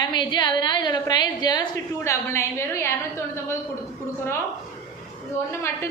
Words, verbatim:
Damage. அதனால் இதோட price just two double nine வெறும் இரநூத்தி தொண்ணூத்தொம்பது கொடு கொடுக்குறோம். இது ஒன்று மட்டும்